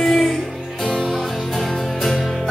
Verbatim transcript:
(no speech)